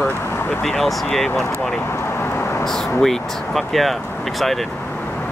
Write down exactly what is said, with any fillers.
with the L C A one twenty. Sweet. Fuck yeah, excited.